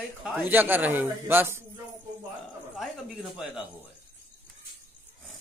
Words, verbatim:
पूजा कर रहे हैं बस, काहे का विघ्न पैदा हो।